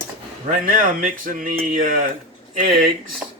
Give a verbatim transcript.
Right now I'm mixing the uh, eggs